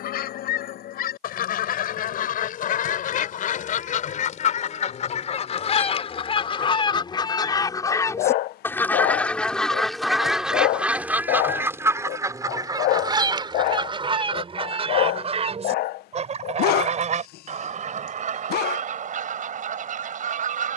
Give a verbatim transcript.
(no speech)